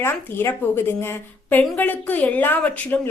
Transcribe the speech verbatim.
எல்லாம் தீரப்போகுதுங்க. பெண்களுக்கு எல்லாவற்றிலும்